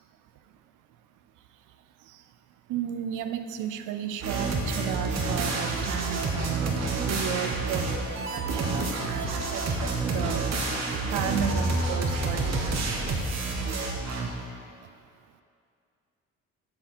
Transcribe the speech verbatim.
Mm, Yumix usually sharp cheddar or weird pork and the caramel of course.